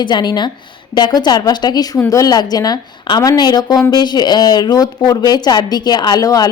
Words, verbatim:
জানি না। দেখো চারপাশটা কি সুন্দর লাগছে না? আমার না এরকম বেশ রোদ পড়বে, চারদিকে আলো আলো